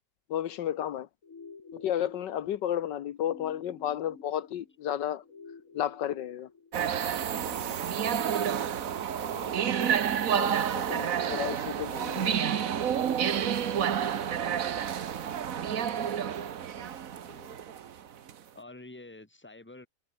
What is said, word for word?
भविष्य में काम आए। क्योंकि अगर तुमने अभी पकड़ बना ली तो तुम्हारे लिए बाद में बहुत ही ज़्यादा लाभकारी रहेगा। Vía uno, R cuatro, arrastra. Vía U R cuatro, arrastra. Vía uno. और ये साइबर